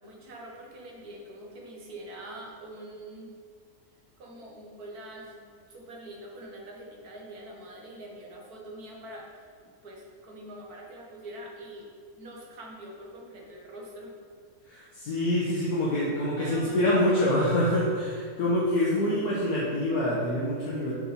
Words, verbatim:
Muy charro porque le envié como que me hiciera un, como un collage súper lindo con una tarjetita del Día de la Madre y le envié una foto mía para, pues, con mi mamá para que la pusiera y nos cambió por completo el rostro. Sí, sí, sí, como que, como que se inspira mucho, como que es muy imaginativa, tiene mucho nivel.